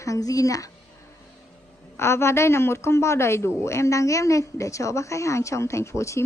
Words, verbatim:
hàng zin ạ. À, và đây là một combo đầy đủ em đang ghép lên để cho bác khách hàng trong thành phố Hồ Chí Minh.